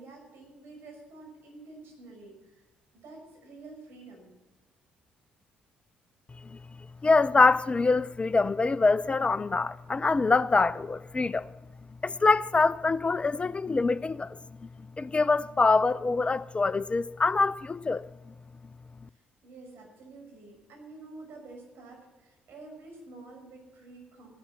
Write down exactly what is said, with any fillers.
reacting, we respond intentionally. That's real freedom. Yes, that's real freedom. Very well said on that. And I love that word, freedom. It's like self control isn't in limiting us, it gives us power over our choices and our future. Yes, absolutely. And you know the best part? Every small victory